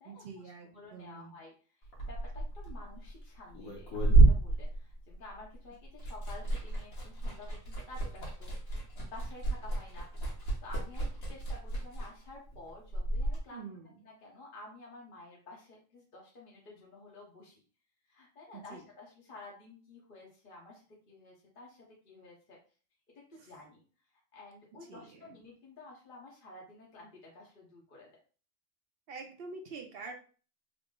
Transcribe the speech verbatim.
তাই না? জি, কষ্ট করেও নেওয়া একদমই। হয়। ব্যাপারটা একটা মানসিক শান্তি দেয় আপনি যেটা বললেন। যেমন আমার ক্ষেত্রে হয় কি যে সকাল থেকে নিয়ে একদম সন্ধ্যা পর্যন্ত কাজে ব্যস্ত। বাসায় থাকা হয় না। তো আমি আরকি চেষ্টা করি যে আমি আসার পর যতই আমি ক্লান্ত হুম, থাকি না কেন, আমি আমার মায়ের পাশে এটলিস্ট দশ টা মিনিটের জন্য হলেও বসি। তাই না? জি, তার সাথে আসলে সারাদিন কি হয়েছে, আমার সাথে কি হয়েছে, তার সাথে কি হয়েছে, এটা একটু জানি। অ্যান্ড ওই জি। দশ টা মিনিট কিন্তু আসলে আমার সারাদিনের ক্লান্তিটাকে আসলে দূর করে দেয়। একদমই ঠিক। আর